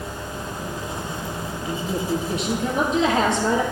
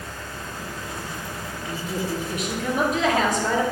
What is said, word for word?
Does she come up to the house right up